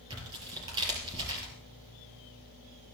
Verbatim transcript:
(no speech)